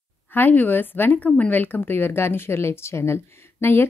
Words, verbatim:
Hi viewers, வணக்கம் and welcome to your Cornish your life channel. நான் ஏற்கனவே